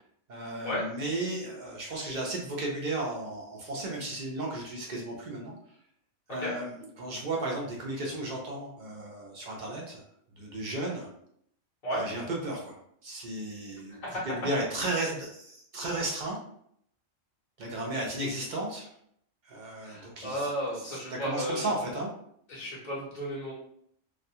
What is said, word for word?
Heu, Ouais. mais heu, je pense que j'ai assez de vocabulaire en en français, même si c'est une langue que j'utilise quasiment plus maintenant. OK. Hem, quand je vois par exemple des communications que j'entends, heu, sur internet de de jeunes, heu, Ouais. j'ai un peu peur quoi. C'est le vocabulaire est très res très restreint, la grammaire est inexistante, heu, donc ils Ah, ça je vais ça pas commence comme ça en me fait, hein. je vais pas me donner mon